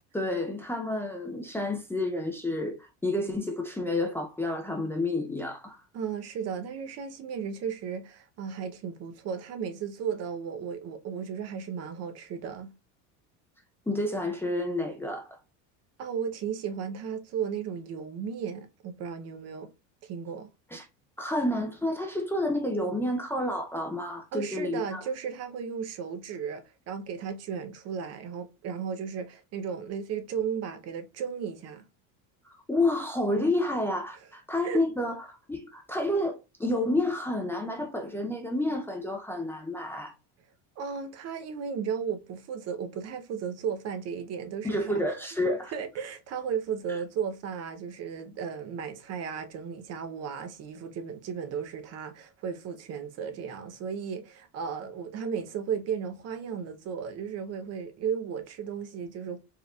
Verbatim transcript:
对，他们山西人是一个星期不吃面，就仿佛要了他们的命一样。嗯，是的，但是山西面食确实啊，还挺不错。他每次做的，我我我我觉得还是蛮好吃的。你最喜欢吃哪个？啊，我挺喜欢他做那种油面，我不知道你有没有听过。很难做，他是做的那个油面靠姥姥吗？哦，就是淋是的，就是他会用手指，然后给它卷出来，然后然后就是那种类似于蒸吧，给它蒸一下。哇，好厉害呀！它那个，它因为油面很难买，它本身那个面粉就很难买，嗯，他因为你知道我不负责，我不太负责做饭这一点，都是他，只负责吃。对，他会负责做饭啊，就是呃买菜啊、整理家务啊、洗衣服，基本基本都是他会负全责这样，所以呃我他每次会变着花样的做，就是会会因为我吃东西就是